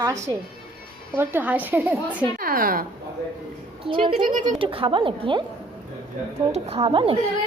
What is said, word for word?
হাসে আবার একটু হাসে যাচ্ছে। একটু খাবা নাকি? হ্যাঁ তুমি একটু খাবা নাকি?